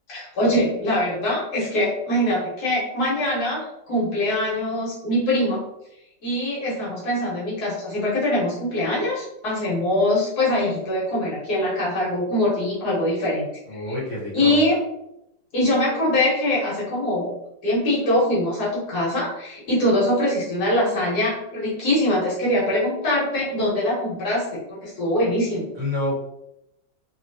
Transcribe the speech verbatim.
Oye, la verdad es que imagínate que mañana cumpleaños mi prima y estamos pensando en mi casa, o sea, siempre que tenemos cumpleaños, hacemos pues alguito de comer aquí en la casa, algo como rico, algo diferente. Uy, qué rico. Y, y yo me acordé que hace como tiempito fuimos a tu casa y tú nos ofreciste una lasaña riquísima, entonces quería preguntarte dónde la compraste, porque estuvo buenísimo. No.